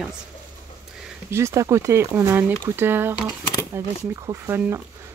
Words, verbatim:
Juste à côté, on a un écouteur avec microphone